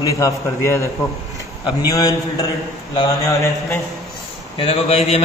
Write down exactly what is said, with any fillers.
साफ कर दिया है। देखो अब न्यू ऑयल फिल्टर लगाने वाले हैं इसमें। ये देखो गाइस, ये